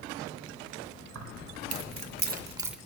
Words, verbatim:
(no speech)